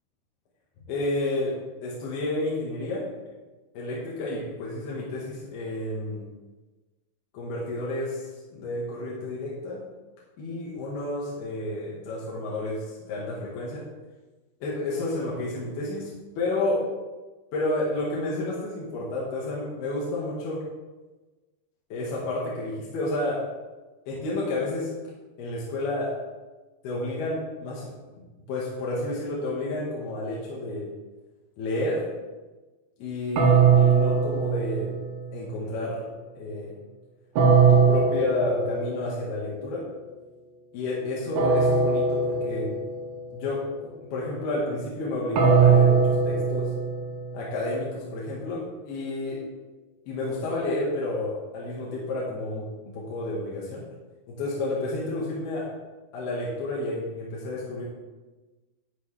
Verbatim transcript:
Eh, estudié ingeniería eléctrica y pues hice mi tesis en convertidores de corriente directa y unos eh, transformadores de alta frecuencia. E- Eso es en lo que hice mi tesis, pero, pero lo que mencionaste es importante, o sea, me gusta mucho esa parte que dijiste, o sea, entiendo que a veces en la escuela te obligan más, pues por así decirlo, te obligan como al hecho de leer y, y no como de encontrar eh, tu propio camino hacia la lectura. Y e- eso, eso es bonito porque yo, cu- por ejemplo, al principio me obligaban a leer muchos textos académicos, por ejemplo, y, y me gustaba leer, pero al mismo tiempo era como un, un poco de obligación. Entonces, cuando empecé a introducirme a, a la lectura y, y empecé a descubrir